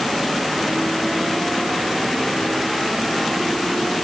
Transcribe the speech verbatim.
(no speech)